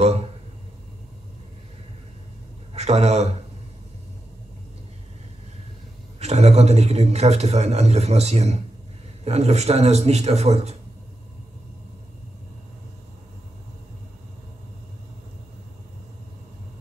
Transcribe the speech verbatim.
Steiner... Steiner konnte nicht genügend Kräfte für einen Angriff massieren. Der Angriff Steiner ist nicht erfolgt.